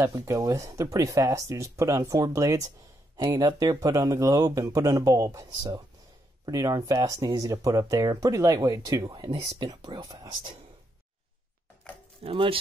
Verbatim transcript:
type would go with. They're pretty fast. You just put on four blades, hang it up there, put on the globe, and put on a bulb. So pretty darn fast and easy to put up there. Pretty lightweight too, and they spin up real fast. How much